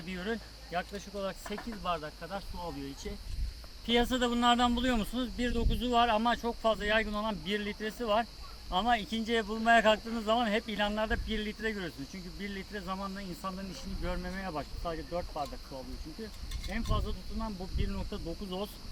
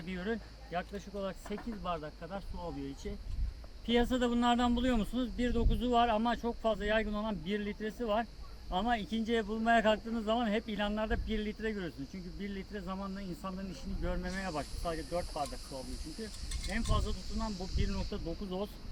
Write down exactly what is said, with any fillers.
Bir ürün yaklaşık olarak sekiz bardak kadar su alıyor içi. Piyasada bunlardan buluyor musunuz? bir dokuzu var ama çok fazla yaygın olan bir litresi var. Ama ikinciye bulmaya kalktığınız zaman hep ilanlarda bir litre görüyorsunuz. Çünkü bir litre zamanla insanların işini görmemeye başladı. Sadece dört bardak su alıyor çünkü. En fazla tutulan bu bir nokta dokuz oz.